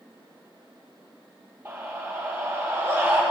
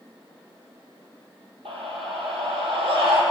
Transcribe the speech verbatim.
(no speech)